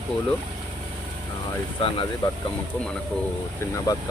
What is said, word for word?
పూలు ఇస్తాన్నది బతుకమ్మకు. మనకు చిన్న బతుకమ్మ